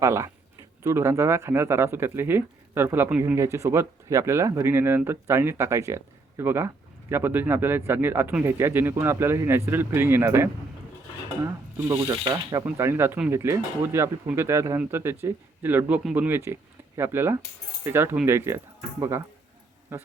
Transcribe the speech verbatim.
पाला जो ढोरांचा खाण्याचा चारा असतो त्यातले हे टरफल आपण घेऊन घ्यायचे सोबत. हे आपल्याला घरी नेल्यानंतर चाळणीत टाकायचे आहेत. हे बघा या पद्धतीने आपल्याला चाळणीत आथरून घ्यायचे आहे जेणेकरून आपल्याला हे नॅचरल फिलिंग येणार आहे. हां तुम्ही बघू शकता हे आपण चाळणीत आथरून घेतले व जे आपले फुंके तयार झाल्यानंतर त्याचे जे लड्डू आपण बनवायचे हे आपल्याला त्याच्यावर ठेवून द्यायचे आहेत. बघा